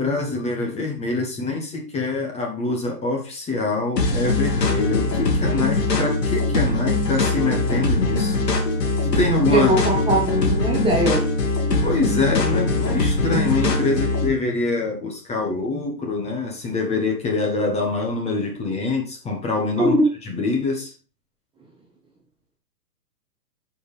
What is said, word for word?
brasileira é vermelha, se nem sequer a blusa oficial é vermelha. O que, que a Nike, pra que, que a Nike tá se metendo nisso? Tem alguma... Eu não faço nenhuma ideia. Pois é, é estranho. Uma empresa que deveria buscar o lucro, né? Assim, deveria querer agradar o maior número de clientes, comprar o menor número de brigas.